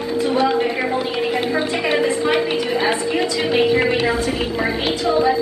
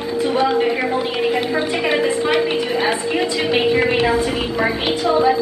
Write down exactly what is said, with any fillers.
To well, if you're holding any confirmed ticket at this time, we do ask you to make your way now to the Park eight twelve at